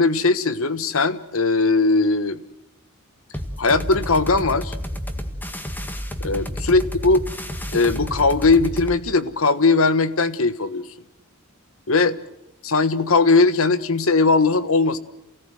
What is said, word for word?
bir şey seziyorum. Sen e, hayatta bir kavgan var. E, sürekli bu e, bu kavgayı bitirmek değil de bu kavgayı vermekten keyif alıyorsun. Ve sanki bu kavga verirken de kimse eyvallahın olmasın